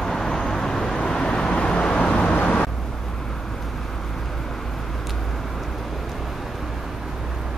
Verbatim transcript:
(no speech)